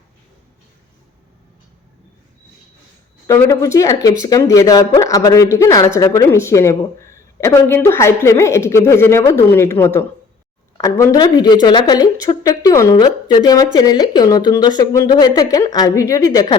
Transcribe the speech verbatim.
Tomato কুচি আর capsicum দিয়ে দেওয়ার পর আবারও এটিকে নাড়াচাড়া করে মিশিয়ে নেব। এখন কিন্তু হাই ফ্লেমে এটিকে ভেজে নেব দু মিনিট মতো। আর বন্ধুরা, ভিডিও চলাকালীন ছোট্ট একটি অনুরোধ, যদি আমার চ্যানেলে কেউ নতুন দর্শক বন্ধু হয়ে থাকেন আর ভিডিওটি দেখার